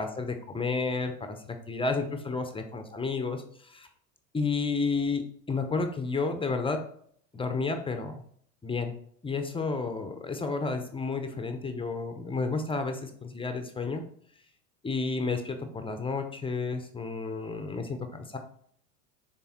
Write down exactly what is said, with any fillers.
hacer de comer, para hacer actividades, incluso luego salía con los amigos. Y y me acuerdo que yo de verdad dormía, pero bien. Y eso eso ahora es muy diferente. Yo me cuesta a veces conciliar el sueño y me despierto por las noches, mm, me siento cansado.